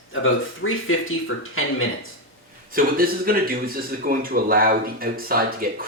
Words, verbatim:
about three fifty for ten minutes. So what this is going to do is this is going to allow the outside to get